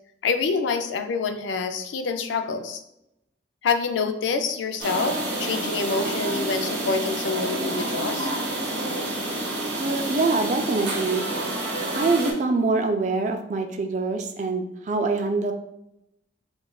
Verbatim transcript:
I realized everyone has hidden struggles. Have you noticed yourself changing emotionally when supporting someone whom you trust? Uh, yeah, definitely. I have become more aware of my triggers and how I handle